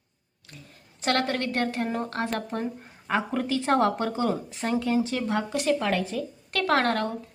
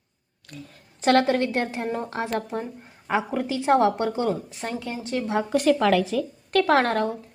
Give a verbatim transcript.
चला तर विद्यार्थ्यांनो, आज आपण आकृतीचा वापर करून संख्यांचे भाग कसे पाडायचे ते पाहणार आहोत।